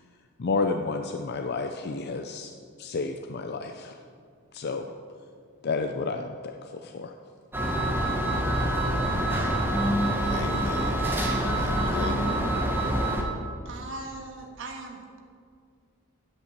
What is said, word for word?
More than once in my life, he has saved my life. So that is what I'm thankful for.